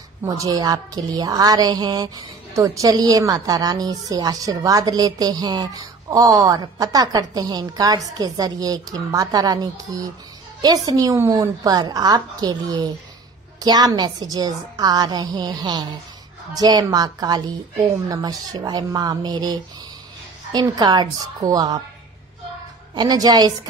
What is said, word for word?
मुझे आपके लिए आ रहे हैं। तो चलिए माता रानी से आशीर्वाद लेते हैं और पता करते हैं इन कार्ड्स के जरिए कि माता रानी की इस न्यू मून पर आपके लिए क्या मैसेजेस आ रहे हैं। जय माँ काली, ओम नमः शिवाय। माँ मेरे इन कार्ड्स को आप एनर्जाइज